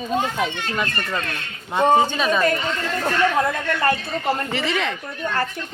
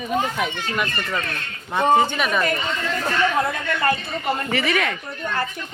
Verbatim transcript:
এখন তো খাই, বেশি মাছ খেতে পারবো না। মাছ খেয়েছি না, দাঁড়িয়ে ভালো লাগে লাইক করে কমেন্ট দিদি রে।